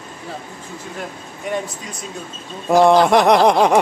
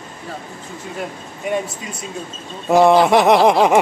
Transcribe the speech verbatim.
Yeah, teaching children, and I'm still single.